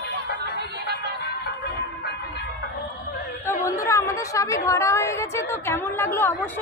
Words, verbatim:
তো বন্ধুরা আমাদের সবই ঘোরা হয়ে গেছে, তো কেমন লাগলো অবশ্যই